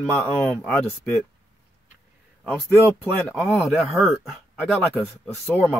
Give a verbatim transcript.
My um, I just spit. I'm still planning. Oh, that hurt. I got like a, a sore in my